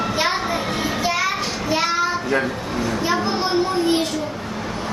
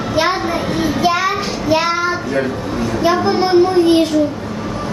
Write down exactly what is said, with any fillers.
Я, я, я, я, я, по-моему, вижу.